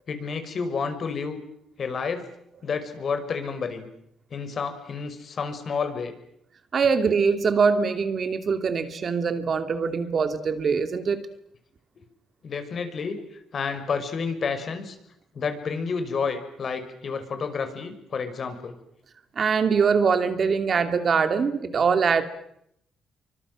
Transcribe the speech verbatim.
It makes you want to live a life that's worth remembering in some, in some small way. I agree. It's about making meaningful connections and contributing positively, isn't it? Definitely, and pursuing passions that bring you joy, like your photography, for example. And you're volunteering at the garden, it all adds